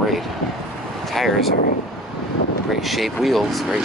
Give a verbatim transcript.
Great tires are great shape, wheels, great